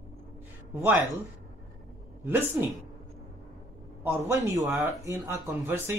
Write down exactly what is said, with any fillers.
While listening or when you are in a conversation,